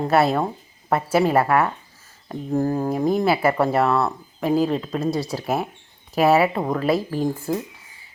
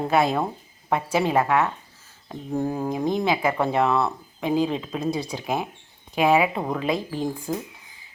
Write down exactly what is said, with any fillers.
வெங்காயம், பச்சை மிளகாய், மீன் மேக்கர் கொஞ்சம் வெந்நீர் விட்டு பிழிஞ்சு வச்சுருக்கேன், கேரட், உருளை, பீன்ஸு,